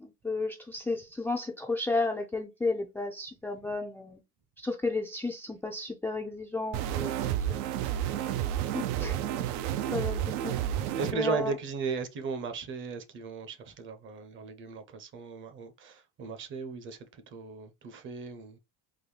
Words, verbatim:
peu je trouve c'est souvent c'est trop cher, la qualité elle est pas super bonne et je trouve que les Suisses sont pas super exigeants en gros donc heu, ça va beaucoup. Est-ce que les Mais gens aiment bien heu, cuisiner? Est-ce qu'ils vont au marché? Est-ce qu'ils vont chercher leurs euh, leurs légumes, leurs poissons au, ma- au- au marché ou ils achètent plutôt tout fait ou...